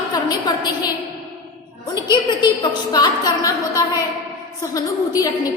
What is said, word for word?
करने पड़ते हैं, उनके प्रति पक्षपात करना होता है, सहानुभूति रखनी